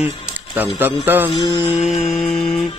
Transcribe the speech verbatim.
噔噔噔。